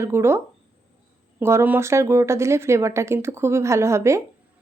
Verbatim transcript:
গুঁড়ো, গরম মশলার গুঁড়োটা দিলে ফ্লেভারটা কিন্তু খুবই ভালো হবে।